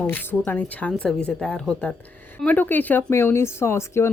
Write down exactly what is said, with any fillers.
मऊसूत आणि छान चवीचे तयार होतात. टोमॅटो केचप, मेयोनीज सॉस किंवा